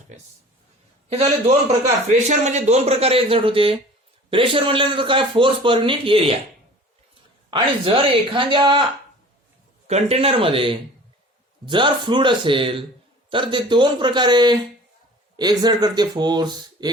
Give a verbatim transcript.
हे झाले दोन प्रकार. प्रेशर म्हणजे दोन प्रकारे एक्झर्ट होते. प्रेशर म्हटल्यानंतर काय, फोर्स पर युनिट एरिया. आणि जर एखाद्या कंटेनरमध्ये जर फ्लुइड असेल तर ते दोन प्रकारे एक्झर्ट करते फोर्स.